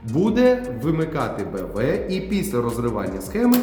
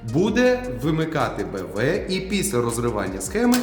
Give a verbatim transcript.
буде вимикати БВ і після розривання схеми